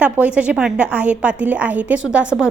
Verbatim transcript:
तापवायचं जे भांडं आहेत, पातेले आहे ते सुद्धा असं भर